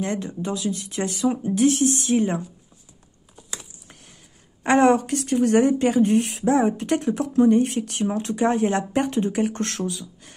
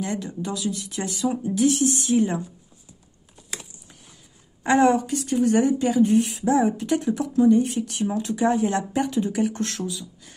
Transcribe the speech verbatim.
aide dans une situation difficile. Alors, qu'est-ce que vous avez perdu? Bah, peut-être le porte-monnaie, effectivement. En tout cas, il y a la perte de quelque chose.